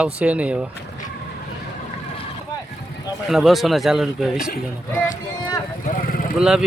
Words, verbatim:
આવશે નહીં હવે અને બસો ને ચાલીસ રૂપિયા વીસ કિલોનો ભાવ. ગુલાબી